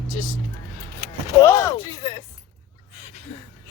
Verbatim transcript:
Just. Whoa! Jesus.